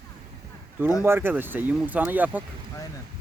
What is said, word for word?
Durum bu arkadaşlar. Yumurtanı yapak. Aynen.